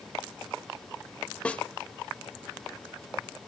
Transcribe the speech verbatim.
(no speech)